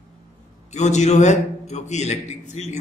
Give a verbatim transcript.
क्यों जीरो है? क्योंकि इलेक्ट्रिक फील्ड